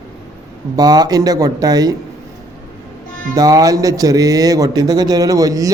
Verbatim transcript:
ബാഇൻ്റെ കൊട്ടായി, ദാലിൻ്റെ ചെറിയ കൊട്ടി. ഇതൊക്കെ ചില വലിയ